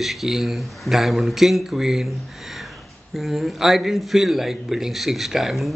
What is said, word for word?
king, diamond king queen. Mm, I didn't feel like building six diamond.